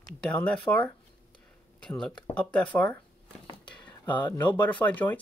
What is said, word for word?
down that far, can look up that far. Uh, no butterfly joints.